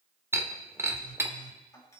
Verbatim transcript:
(no speech)